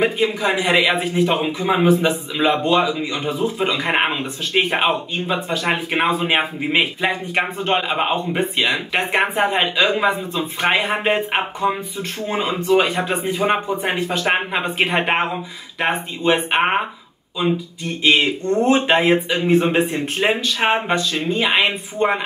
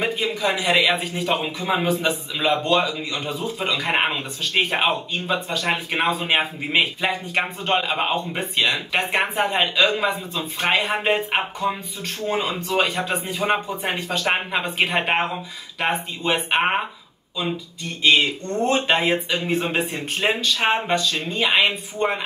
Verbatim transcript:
mitgeben können, hätte er sich nicht darum kümmern müssen, dass es im Labor irgendwie untersucht wird und keine Ahnung, das verstehe ich ja auch. Ihn wird es wahrscheinlich genauso nerven wie mich. Vielleicht nicht ganz so doll, aber auch ein bisschen. Das Ganze hat halt irgendwas mit so einem Freihandelsabkommen zu tun und so. Ich habe das nicht hundertprozentig verstanden, aber es geht halt darum, dass die U S A und die E U da jetzt irgendwie so ein bisschen Clinch haben, was Chemieeinfuhren